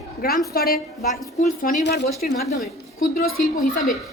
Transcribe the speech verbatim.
গ্রাম স্তরে বা স্কুল স্বনির্ভর গোষ্ঠীর মাধ্যমে ক্ষুদ্র শিল্প হিসাবে